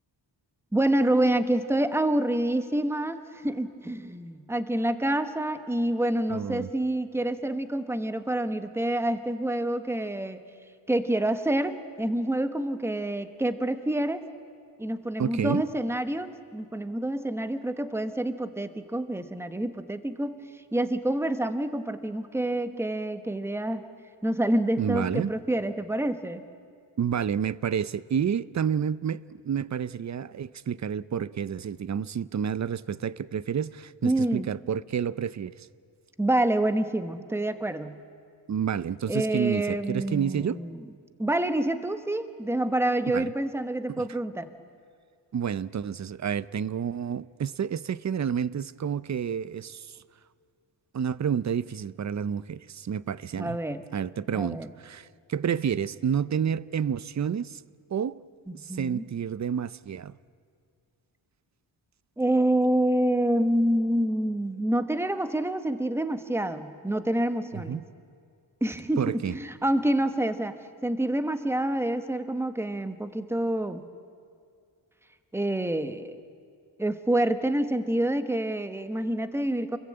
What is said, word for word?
Bueno, Rubén, aquí estoy aburridísima aquí en la casa y bueno, no sé Mm, si quieres ser mi compañero para unirte a este juego que, que quiero hacer. Es un juego como que de ¿qué prefieres? Y nos ok, ponemos dos escenarios, nos ponemos dos escenarios, creo que pueden ser hipotéticos, de escenarios hipotéticos, y así conversamos y compartimos qué, qué, qué ideas nos salen de estos ¿qué vale, prefieres? ¿Te parece? vale, me parece. Y también me, me- me parecería explicar el por qué, es decir, digamos, si tú me das la respuesta de qué prefieres, tienes que explicar Mm, por qué lo prefieres. vale, buenísimo, estoy de acuerdo. Vale, entonces, ¿quién inicia? ¿Quieres que inicie yo? Em, vale, inicia tú, sí. Deja para yo ir Vale. pensando que te puedo preguntar. Bueno, entonces, a ver, tengo, este, este generalmente es como que es una pregunta difícil para las mujeres, me parece a A mí. ver, A ver, te a pregunto. ver. ¿Qué prefieres? ¿No tener emociones o Ujú. sentir demasiado? Em, no tener emociones o sentir demasiado. No tener Ujú. emociones. ¿Por qué? Aunque no sé, o sea, sentir demasiado debe ser como que un poquito eh, eh, fuerte en el sentido de que imagínate vivir con